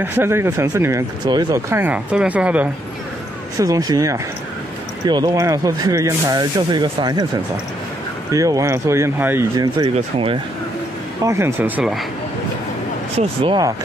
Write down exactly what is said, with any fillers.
在这个城市里面走一走看一看，这边是它的市中心呀。有的网友说这个烟台就是一个三线城市，也有网友说烟台已经这一个成为二线城市了。说实话。